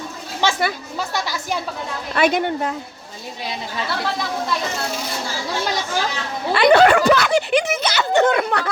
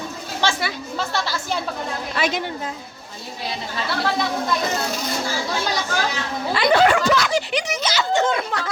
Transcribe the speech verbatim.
Mas, mas tataas yan pag lalaki. Ay, ganun ba? Normal lang po tayo sa... Normal ako? Ay, normal! Hindi ka abnormal!